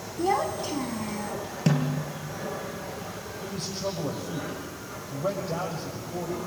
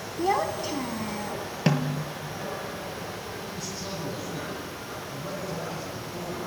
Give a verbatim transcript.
Your turn. This is something that's